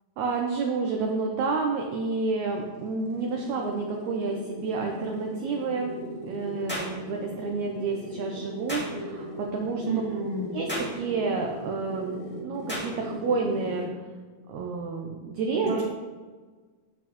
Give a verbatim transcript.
А, не живу уже давно там и, м, не нашла вот никакой я себе альтернативы, э, в этой стране, где я сейчас живу, потому что Мгм. есть такие, э, ну, какие-то хвойные, э, деревья.